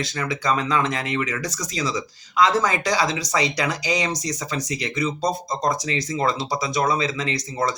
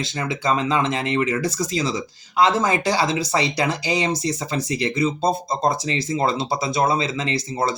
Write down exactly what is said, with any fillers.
എടുക്കാം എന്നാണ് ഞാൻ ഈ വീഡിയോ ഡിസ്കസ് ചെയ്യുന്നത്. ആദ്യമായിട്ട് അതിനൊരു സൈറ്റാണ് A M C S F N C K, group of കുറച്ച് നഴ്സിംഗ് കോളേജ്, മുപ്പത്തഞ്ചോളം വരുന്ന നഴ്സിംഗ് കോളേജ്